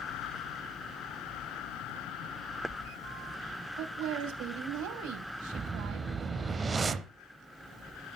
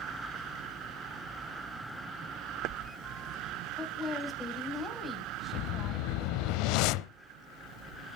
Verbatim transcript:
But where is baby Mary? She cried.